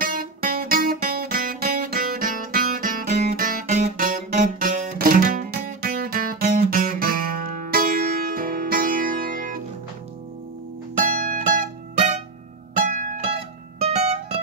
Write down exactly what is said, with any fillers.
(no speech)